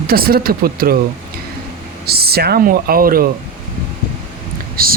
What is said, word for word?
दशरथ पुत्र श्याम और